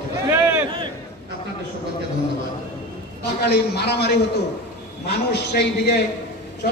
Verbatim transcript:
আপনাদের সকলকে ধন্যবাদ। সকালে মারামারি হতো, মানুষ সেই দিকে